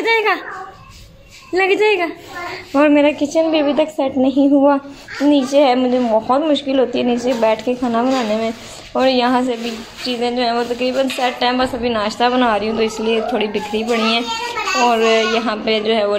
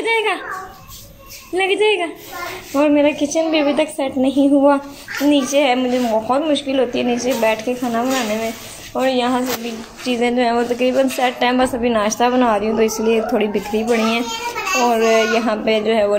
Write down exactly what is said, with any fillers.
जाएगा लग जाएगा। और मेरा किचन भी अभी तक सेट नहीं हुआ, नीचे है, मुझे बहुत मुश्किल होती है नीचे बैठ के खाना बनाने में। और यहाँ से भी चीज़ें जो हैं वो तकरीबन सेट है, बस अभी नाश्ता बना रही हूँ तो इसलिए थोड़ी बिखरी पड़ी हैं। और यहाँ पे जो है वो